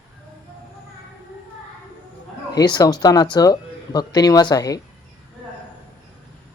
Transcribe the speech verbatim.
हे संस्थानाचं भक्तनिवास आहे.